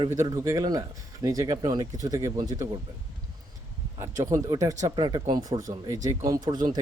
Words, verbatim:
এর ভিতরে ঢুকে গেলে না নিজেকে আপনি অনেক কিছু থেকে বঞ্চিত করবেন। আর যখন ওটা হচ্ছে আপনার একটা কমফোর্ট জোন, এই যে কমফোর্ট জোন